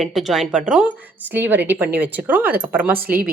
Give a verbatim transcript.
Front join பண்ணுறோம், ஸ்லீவை ready பண்ணி வச்சுக்கிறோம். அதுக்கப்புறமா ஸ்லீவ்